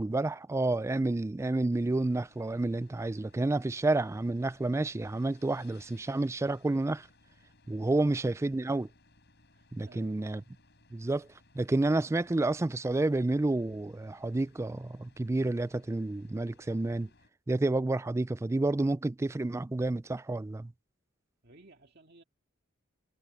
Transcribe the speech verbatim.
البلح اه اعمل اعمل مليون نخلة واعمل اللي انت عايزه، لكن انا في الشارع عامل نخلة ماشي، عملت واحدة بس مش هعمل الشارع كله نخل، وهو مش هيفيدني قوي. لكن آه، بالظبط. لكن انا سمعت ان اصلا في السعودية بيعملوا حديقة كبيرة اللي هي بتاعت الملك سلمان، دي هتبقى اكبر حديقة، فدي برضو ممكن تفرق معاكم جامد، صح ولا؟